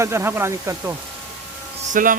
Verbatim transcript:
한잔 하고 나니까 또 슬람